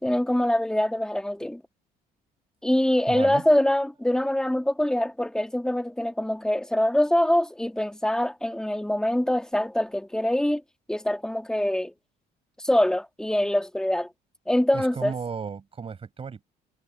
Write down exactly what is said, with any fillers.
tienen como la habilidad de viajar en el tiempo. Y él lo Vale. hace de una, de una manera muy peculiar porque él simplemente tiene como que cerrar los ojos y pensar en el momento exacto al que él quiere ir y estar como que solo y en la oscuridad. Es Entonces, como, como efecto mariposa.